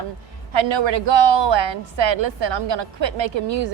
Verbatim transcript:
had nowhere to go and said, listen, I'm gonna quit making music.